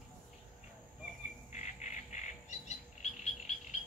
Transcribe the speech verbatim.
(no speech)